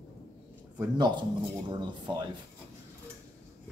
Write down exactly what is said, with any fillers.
If we're not, I'm going to order another five.